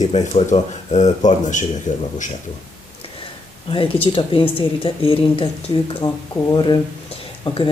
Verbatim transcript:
éppen egyfajta partnerségekkel a lakosságtól. Ha egy kicsit a pénzt érintettük, akkor a